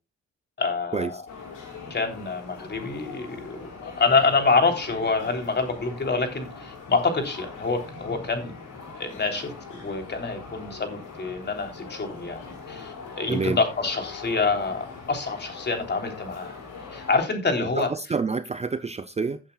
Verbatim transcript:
كويس. آآ كان مغربي أنا أنا ما أعرفش هو هل المغاربة كلّهم كده ولكن ما أعتقدش يعني هو ك هو كان آآ ناشف وكان هيكون سبب في إن أنا هاسيب شغلي يعني، يمكن ده تمام. أكتر شخصية أصعب شخصية أنا اتعاملت معاها، عارف أنت اللي ده هو أثّر معاك في حياتك الشخصية؟